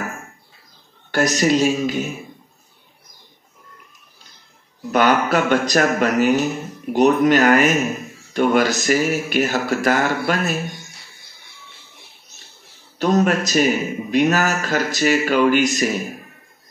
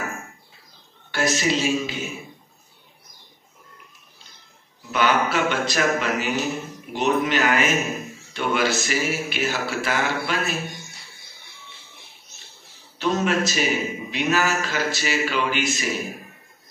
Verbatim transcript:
कैसे लेंगे? बाप का बच्चा बने, गोद में आए तो वर्षे के हकदार बने। तुम बच्चे बिना खर्चे कौड़ी से